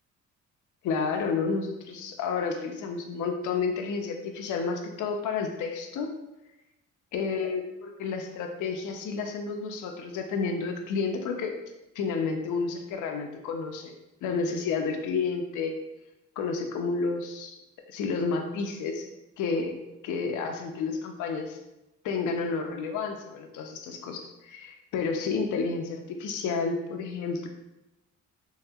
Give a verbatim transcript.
Claro, ¿no? Nosotros ahora utilizamos un montón de inteligencia artificial, más que todo para el texto, eh, porque la estrategia sí la hacemos nosotros dependiendo del cliente, porque finalmente uno es el que realmente conoce las necesidades del cliente, conoce como los, sí, los matices que, que hacen que las campañas tengan o no relevancia, bueno, todas estas cosas. Pero sí, inteligencia artificial, por ejemplo.